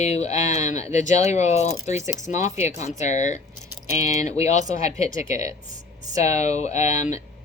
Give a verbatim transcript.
Um, the Jelly Roll three six Mafia concert, and we also had pit tickets. So um,